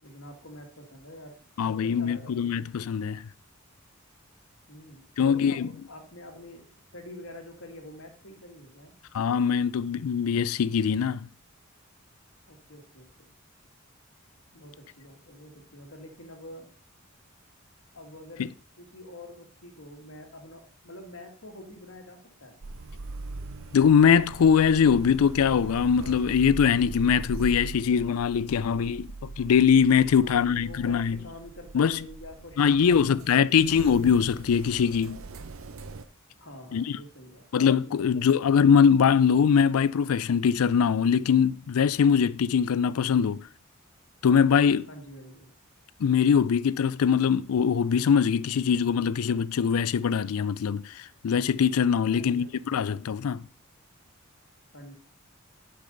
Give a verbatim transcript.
लेकिन आपको मैथ पसंद है यार। हाँ भाई, अच्छा मेरे को तो मैथ पसंद है। हम्म, तो क्योंकि मतलब आपने अपनी स्टडी वगैरह जो करी है वो मैथ से ही करी है क्या? हाँ, मैंने तो बीएससी की थी ना। Okay okay okay. बहुत अच्छी बात है, बहुत अच्छी बात है। लेकिन अब अब अगर फिर किसी और व्यक्ति को मैं अपना मतलब मैथ को हॉबी बनाया जा सकता है। देखो, मैथ को एज ए हॉबी तो क्या होगा, मतलब ये तो है नहीं कि मैथ को कोई ऐसी चीज बना ली कि हाँ भाई डेली मैथ ही उठाना है, वो करना है। आपसे काम ही करता बस, रहे या हाँ ये पढ़ेगा हो नहीं। सकता है, टीचिंग हॉबी हो सकती है किसी की। हाँ है हाँ, ना? ये सही है। मतलब को- जो अगर मन मान लो मैं बाई प्रोफेशन टीचर ना हूँ, लेकिन वैसे मुझे टीचिंग करना पसंद हो, तो मैं बाई हाँ जी हाँ जी। मेरी हॉबी की तरफ से, मतलब हॉबी समझ गई किसी चीज को, मतलब किसी बच्चे को वैसे पढ़ा दिया, मतलब वैसे टीचर ना हो हाँ लेकिन जी हाँ वैसे जी। पढ़ा सकता हूँ ना। हाँ जी।